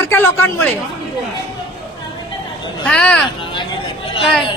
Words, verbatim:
लोकांमुळे हा काय